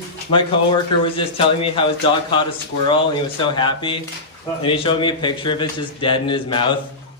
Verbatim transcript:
My coworker was just telling me how his dog caught a squirrel and he was so happy. And he showed me a picture of it just dead in his mouth.